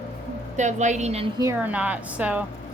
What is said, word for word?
the lighting in here or not, so